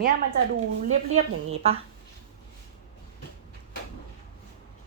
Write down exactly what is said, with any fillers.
เนี่ยมันจะดูเรียบๆอย่างนี้ปะ